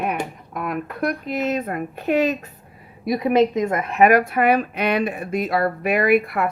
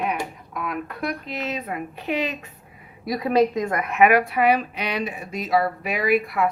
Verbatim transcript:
And on cookies and cakes, you can make these ahead of time, and they are very cost